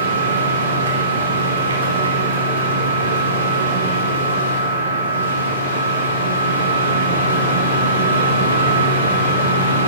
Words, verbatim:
(no speech)